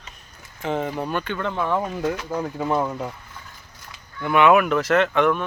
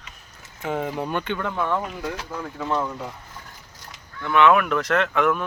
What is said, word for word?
നമുക്കിവിടെ മാവുണ്ട്, ഇതാ നിൽക്കുന്ന മാവുണ്ടോ, മാവുണ്ട് പക്ഷെ അതൊന്നും